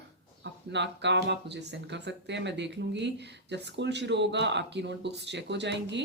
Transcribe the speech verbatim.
अपना काम आप मुझे सेंड कर सकते हैं, मैं देख लूँगी। जब स्कूल शुरू होगा आपकी नोटबुक्स चेक हो जाएंगी